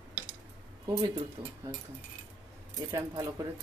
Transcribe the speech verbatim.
খুবই দ্রুত একদম। এটা আমি ভালো করে